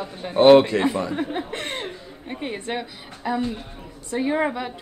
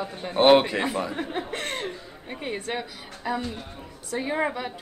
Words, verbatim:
Okay, fine. Okay, so um, so you're about